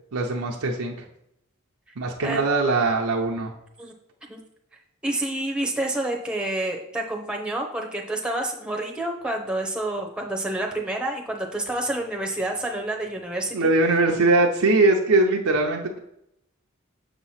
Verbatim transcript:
Las de Monsters inc. Más que Eh, nada la, la uno. y sí, viste eso de que te acompañó porque tú estabas morrillo cuando eso, cuando salió la primera y cuando tú estabas en la universidad salió la de La University. de universidad, sí, es que es literalmente